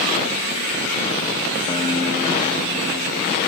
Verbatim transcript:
(no speech)